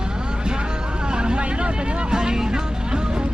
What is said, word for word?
ไปรอบไปรอบ